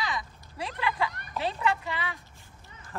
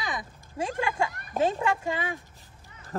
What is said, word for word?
Vem pra cá, vem pra cá.